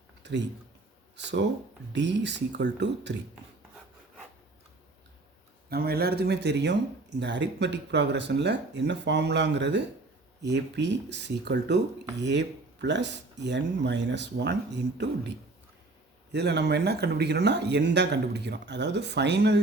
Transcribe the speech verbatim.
three. So D is equal to three. நம்ம எல்லாருக்குமே தெரியும் இந்த arithmetic progressionல என்ன ஃபார்முலாங்கிறது A P is equal to A plus n minus one into D. இதில் நம்ம என்ன கண்டுபிடிக்கிறோம்னா n தான் கண்டுபிடிக்கிறோம். அதாவது ஃபைனல்